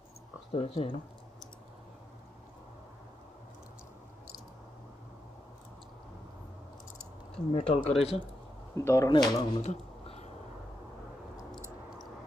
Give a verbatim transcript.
Costa da zero. Metal को रहेछ, दर नै होला हुन त।